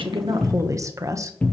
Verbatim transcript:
she could not fully suppress.